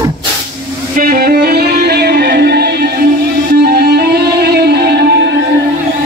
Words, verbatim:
(no speech)